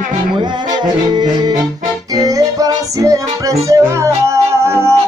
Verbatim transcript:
muere, que para siempre se va.